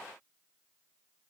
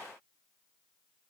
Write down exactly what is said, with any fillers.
(no speech)